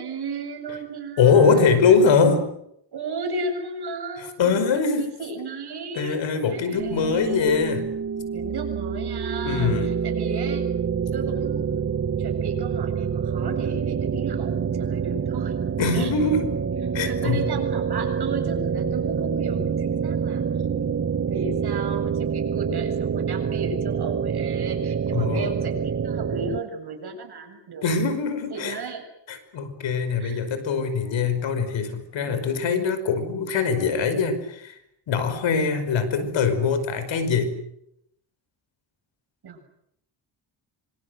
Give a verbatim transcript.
Hello Ủa thiệt nha. luôn hả? Ủa thiệt luôn mà. Trời ơi, Ê, gì xịn ê, đấy. ê, một cái nước mới nha. Kiến thức mới à. Ừ, Tại vì ấy, tôi cũng chuẩn bị câu hỏi này mà khó thế để tôi nghĩ là ông không trả lời được thôi. Tôi đi tham khảo bạn tôi chứ thực ra tôi cũng không hiểu chính xác là vì sao trên cái cuộc đời sống và đam mê ở châu Âu ấy. Ê, nhưng ờ, mà nghe ông giải thích nó hợp lý hơn là người ra đáp án được. Xịn đấy. ok nè, bây giờ tới tôi nè nha. Câu này thì thực ra là tôi thấy nó cũng khá là dễ nha. Đỏ hoe là tính từ mô tả cái gì? Được.